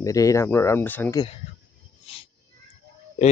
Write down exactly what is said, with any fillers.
धेरै राम्रो राम्रो छन् के